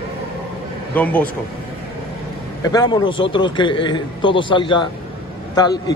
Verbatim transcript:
Don Bosco. Esperamos nosotros que eh, todo salga tal y